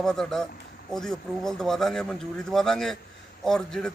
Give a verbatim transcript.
ਤੁਹਾਡਾ ਉਹਦੀ ਅਪਰੂਵਲ ਦਵਾ ਦਾਂਗੇ, ਮਨਜ਼ੂਰੀ ਦਵਾ ਦਾਂਗੇ। और जिहड़े